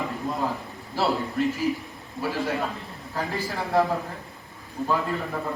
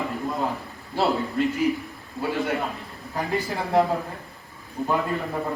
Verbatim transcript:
No, we repeat. What is that? Condition and the